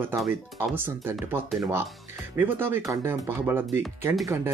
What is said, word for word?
වතාවෙත් අවසන් තැනට පත් වෙනවා. මේ වතාවේ කණ්ඩායම් පහ බලද්දී කැන්ඩි කණ්ඩායම